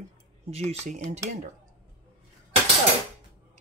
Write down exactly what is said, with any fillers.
juicy and tender. So